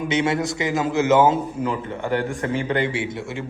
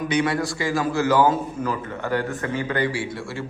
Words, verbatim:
D major scale നമുക്ക് long നോട്ടിൽ, അതായത് സെമി ബ്രേവ് ബീറ്റിൽ ഒരു